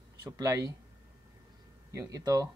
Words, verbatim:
supply, yung ito